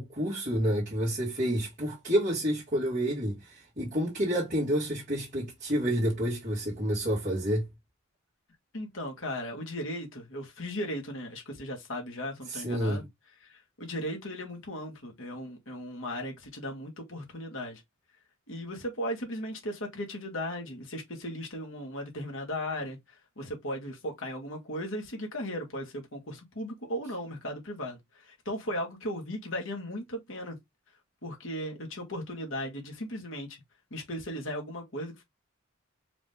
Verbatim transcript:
curso, né, que você fez, por que você escolheu ele e como que ele atendeu suas perspectivas depois que você começou a fazer? Então, cara, o direito, eu fiz direito, né? Acho que você já sabe já, se eu não estou enganado. Sim, O direito, ele é muito amplo, é, um, é uma área que se te dá muita oportunidade. E você pode simplesmente ter sua criatividade e ser especialista em uma, uma determinada área. Você pode focar em alguma coisa e seguir carreira, pode ser para concurso público ou não, mercado privado. Então foi algo que eu vi que valia muito a pena, porque eu tinha oportunidade de simplesmente me especializar em alguma coisa